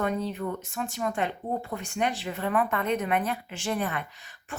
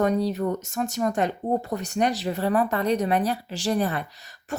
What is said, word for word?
Au niveau sentimental ou professionnel, je vais vraiment parler de manière générale. Pour